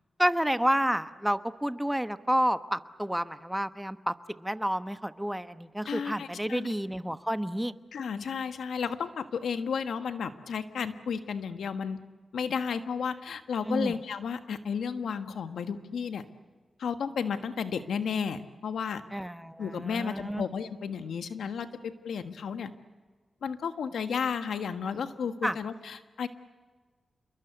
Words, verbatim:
ก็แสดงว่าเราก็พูดด้วย แล้วก็ปรับตัว หมายความว่าพยายามปรับสิ่งแวดล้อมให้เขาด้วย อันนี้ก็ใชคือผ่านไปได้่ ด้วยดีๆ ในหัวข้อนี้ ค่ะ ใช่ ๆ เราก็ต้องปรับตัวเองด้วยเนาะ มันแบบใช้การคุยกันอย่างเดียวมันไม่ได้ เพราะว่าเราก็เล็งอืม แล้วว่า อะ ไอ้เรื่องวางของไว้ทุกที่เนี่ย เขาต้องเป็นมาตั้งแต่เด็กแน่ ๆ เพราะว่าออยู่กับแม่มาจนโตา ก็ยังเป็นอย่างงี้ ฉะนั้นเราจะไปเปลี่ยนเขาเนี่ย มันก็คงจะยากค่ะ อย่างน้อยก็คือคุคย่ะ กันว่า อะ